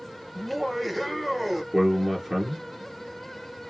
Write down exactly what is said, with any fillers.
Why, hello! Well, my friend.